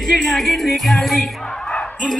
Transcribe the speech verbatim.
नागिन निकाली